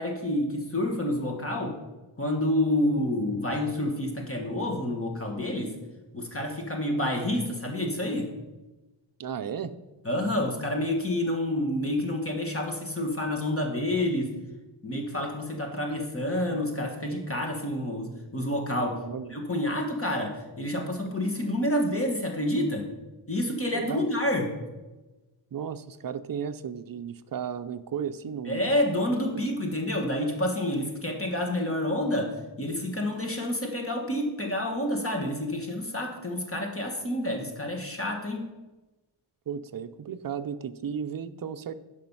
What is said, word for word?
que, que surfa nos local, quando vai um surfista que é novo no local deles, os caras ficam meio bairrista, sabia disso aí? Ah, é? Aham, os caras meio que não, meio que não quer deixar você surfar nas ondas deles, meio que fala que você tá atravessando, os caras ficam de cara, assim, os, os local. Meu cunhado, cara, ele já passou por isso inúmeras vezes, você acredita? Isso que ele é do Cara, lugar. nossa, os caras têm essa de, de ficar na encoia assim, não. É dono do pico, entendeu? Daí, tipo assim, eles querem pegar as melhores ondas e eles ficam não deixando você pegar o pico, pegar a onda, sabe? Eles ficam enchendo o saco. Tem uns caras que é assim, velho. Esse cara é chato, hein? Putz, aí é complicado, hein? Tem que ver então certo.